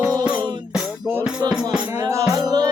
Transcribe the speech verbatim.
বর্তমান